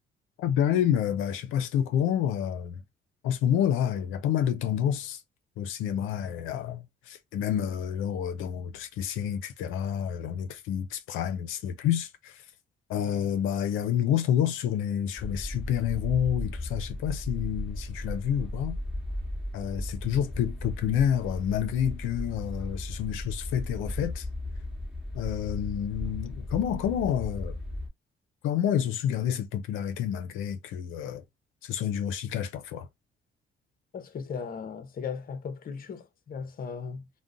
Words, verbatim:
Abderrahim, euh, bah, je sais pas si tu es au courant, euh, en ce moment là, il y a pas mal de tendances au cinéma et, euh, et même euh, genre, euh, dans tout ce qui est séries, et cetera, euh, genre Netflix, Prime, Disney+. Euh, bah, il y a une grosse tendance sur les, sur les super-héros et tout ça. Je sais pas si, si tu l'as vu ou pas. Euh, c'est toujours p- populaire euh, malgré que euh, ce sont des choses faites et refaites. Euh, comment, comment, euh, Comment ils ont su garder cette popularité malgré que euh, ce soit du recyclage parfois? Parce que c'est un- c'est grâce à la pop culture, c'est grâce à,